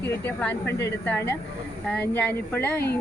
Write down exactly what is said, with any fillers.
കിട്ടിയ plan fund എടുത്താണ് ഞാനിപ്പോൾ